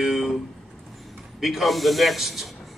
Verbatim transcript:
to become the next